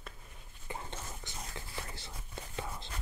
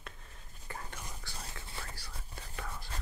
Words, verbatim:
Kinda looks like a bracelet that Bowser